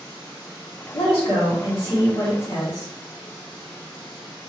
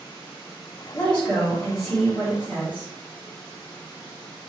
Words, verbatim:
Let us go and see what it says.